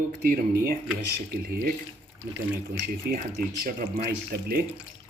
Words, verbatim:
كتير منيح بهالشكل هيك مثل ما انتم شايفين حتى يتشرب معي التبلة.